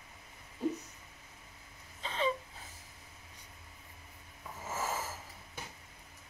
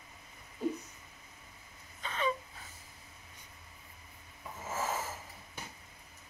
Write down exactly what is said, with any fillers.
(no speech)